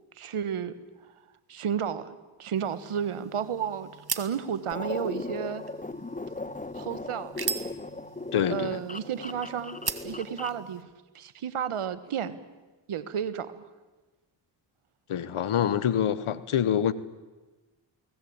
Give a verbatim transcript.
去寻找寻找资源，包括本土咱们也有一些 wholesale， 对对，呃，一些批发商，一些批发的地批发的店也可以找。对，好，那我们这个话这个问。